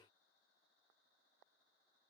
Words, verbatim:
(no speech)